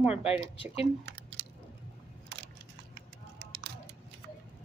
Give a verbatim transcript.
More bite of chicken.